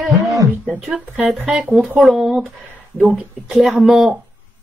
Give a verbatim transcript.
d'une nature très très contrôlante. Donc clairement,